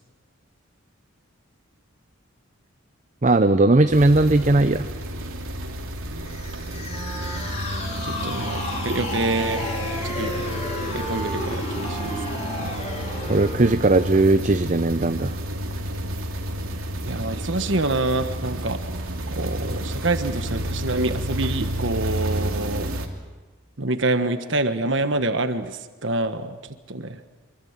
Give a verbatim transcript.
まあでもどの道面談でいけないや。ちょっとね、予定、ちょっと入れ込んでるから厳しいですね。俺くじからじゅういちじで面談だ。いやー、忙しいよな。なんか、こう、社会人としてのたしなみ、遊び、こう、飲み会も行きたいのは山々ではあるんですが、ちょっとね、